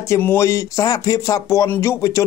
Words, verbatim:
ជាមួយសហភាពសហព័ន្ធយុវជន